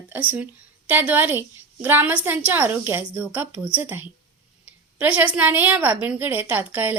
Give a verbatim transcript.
असून त्याद्वारे ग्रामस्थांच्या आरोग्यास धोका पोहोचत आहे. प्रशासनाने या बाबींकडे तात्काळ